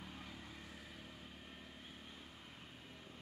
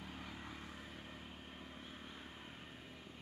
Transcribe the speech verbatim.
(no speech)